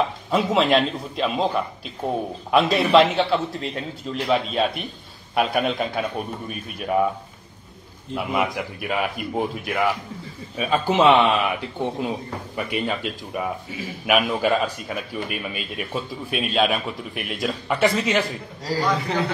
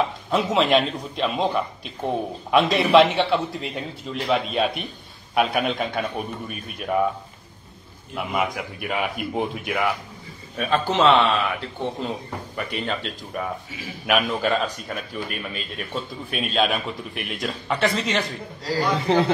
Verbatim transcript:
hanguma nyaanni dhufutti ammoo ka xiqqoo hanga irbaanni qaqqabutti beetanii nuti ijoollee baadiyyaati halkan halkan kana oduu duriitu jira mammaaksaatu jira hibbootu jira akkuma xiqqoo kuno fakkeenyaaf jechuudha naannoo gara Arsii kanatti yoo deemamee jedhee kottu dhufeen illee aadaan kottu dhufee illee jira akkasumatti nasri